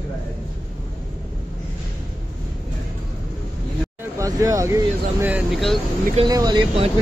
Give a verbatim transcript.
पास जो है आगे ये सामने निकल निकलने वाली है पाँच